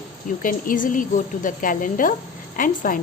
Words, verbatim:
You can easily go to the calendar and find